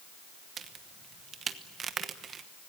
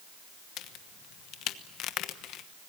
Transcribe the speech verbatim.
(no speech)